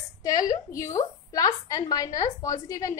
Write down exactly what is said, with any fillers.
tell you plus and minus, positive and